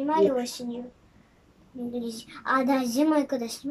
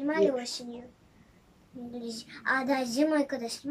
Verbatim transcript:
Зимой и осенью. А, да, зимой, когда снимаю.